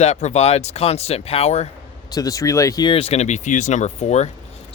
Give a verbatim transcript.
that provides constant power to this relay here is going to be fuse number four.